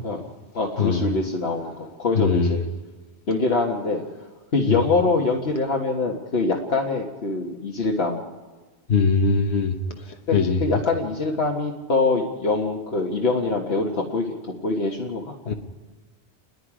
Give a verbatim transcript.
어, 어 브루스 음, 윌리스 나오는 거. 거기서도 이제 음, 연기를 하는데 그 영어로 연기를 하면은 그 약간의 그 이질감, 음, 그, 그 그지. 약간의 이질감이 또 영 그 이병헌이란 배우를 돋보이게 돋보이게 해주는 것 같고.